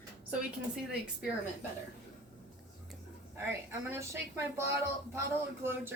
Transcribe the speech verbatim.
so we can see the experiment better. Alright, I'm going to shake my bottle, bottle of glow